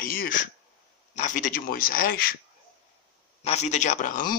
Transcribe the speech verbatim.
Isaías, na vida de Moisés, na vida de Abraão,